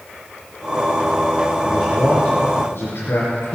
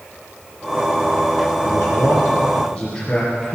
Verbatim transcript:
The track